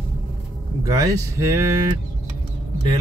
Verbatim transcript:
Guys, here